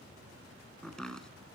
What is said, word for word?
(no speech)